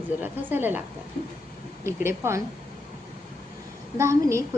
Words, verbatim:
जोरात हसायला लागतात. इकडे पण दहा मिनिट